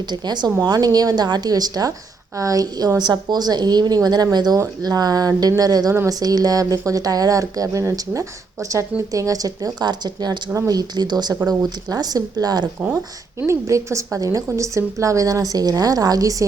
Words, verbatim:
இருக்கேன். ஸோ மார்னிங்கே வந்து ஆட்டி வச்சிட்டா சப்போஸ் ஈவினிங் வந்து நம்ம எதுவும் டின்னர் எதுவும் நம்ம செய்யலை அப்படி கொஞ்சம் டயர்டாக இருக்குது அப்படின்னு நினச்சிங்கன்னா ஒரு சட்னி தேங்காய் சட்னியோ கார சட்னியோ அடிச்சுக்கணும். நம்ம இட்லி தோசை கூட ஊற்றிக்கலாம், சிம்பிளாக இருக்கும். இன்றைக்கி பிரேக்ஃபாஸ்ட் பார்த்திங்கன்னா கொஞ்சம் சிம்பிளாகவே தான் நான் செய்கிறேன். ராகி சே